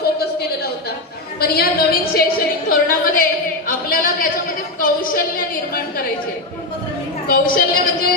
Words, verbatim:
Focus केलेला होता, पण या नवीन शैक्षणिक धोरणामध्ये आपल्याला त्याच्यामध्ये कौशल्य निर्माण करायचे. कौशल्य म्हणजे